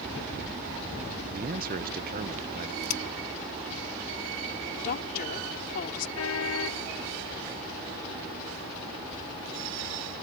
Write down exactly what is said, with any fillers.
The answer is determined by Doctor Holmes.